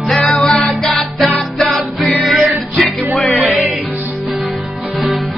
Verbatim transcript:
Now I got